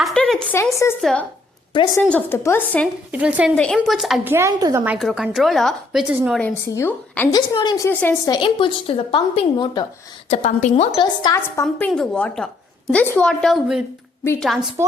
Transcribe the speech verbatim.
After it senses the presence of the person, it will send the inputs again to the microcontroller, which is Node M C U, and this Node M C U sends the inputs to the pumping motor. The pumping motor starts pumping the water. This water will be transported